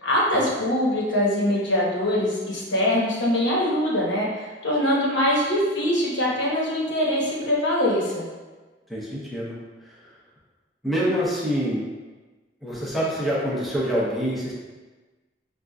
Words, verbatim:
Atas públicas e mediadores externos também ajudam, né? Tornando mais difícil que apenas o interesse prevaleça. Tem sentido. Mesmo assim, você sabe se já aconteceu de alguém se